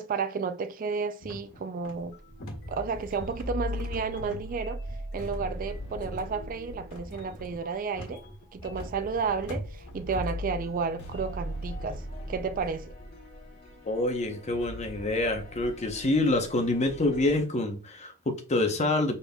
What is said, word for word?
para que no te quede así como, o sea, que sea un poquito más liviano, más ligero, en lugar de ponerlas a freír, la pones en la freidora de aire, un poquito más saludable y te van a quedar igual crocanticas. ¿Qué te parece? Oye, qué buena idea. Creo que sí, las condimento bien con un poquito de sal, de